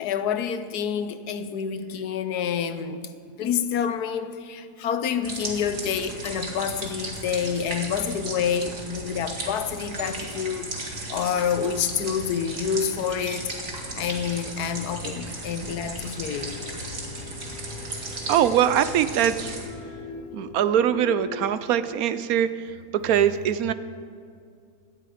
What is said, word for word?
Uh, what do you think if we begin? Um, please tell me, how do you begin your day on a positive day and positive way with a positive attitude, or which tools do you use for it? I mean, I'm open and glad to hear it. Oh, well, I think that's a little bit of a complex answer because it's not